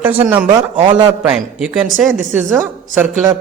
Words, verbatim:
Extension number all are prime. You can say this is a circular